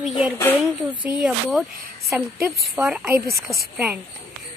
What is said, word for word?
We are going to see about some tips for hibiscus plant.